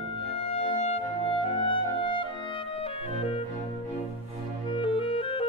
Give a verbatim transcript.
(no speech)